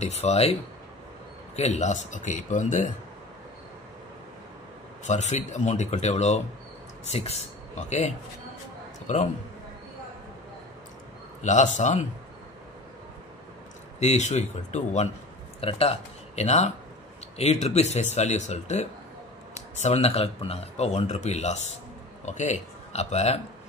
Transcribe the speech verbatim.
forty-five. Okay, last. Okay, இப்போ வந்து forfeit amount equal to எவ்வளோ six. Okay, அப்புறம் loss on reissue equal to one. கரெக்டா? ஏன்னா eight rupees face value சொல்லிட்டு seven தான் கலெக்ட் பண்ணாங்க. இப்போ one rupee loss. ஓகே, அப்போ